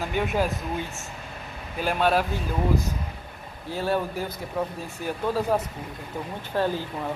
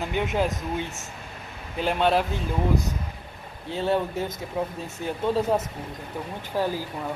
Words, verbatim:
Meu Jesus, Ele é maravilhoso e Ele é o Deus que providencia todas as coisas. Estou muito feliz com a